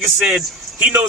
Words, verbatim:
said he knows